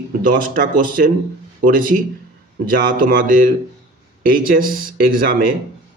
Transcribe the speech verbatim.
দশটা কোশ্চেন করেছি, যা তোমাদের এইচএস এক্সামে